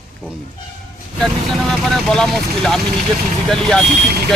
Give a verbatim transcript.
কর্মী। কন্ডিশনের ব্যাপারে বলা মুশকিল, আমি নিজে ফিজিক্যালি আছি, ফিজিক্যালি